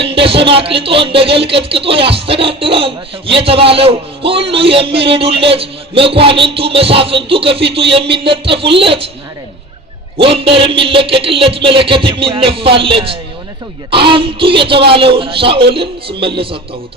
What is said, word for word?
እንደ ሰም አቅልጦ እንደ ገል ቀጥቅጦ ያስተዳድራል የተባለው ሁሉ የሚረዱለት መኳንንቱ መሳፍንቱ ከፊቱ የሚነጠፉለት ወንበር የሚለቀቅለት መለከት የሚነፋለት አንቱ የተባለው ሳኦልን ስመለስ አጣሁት።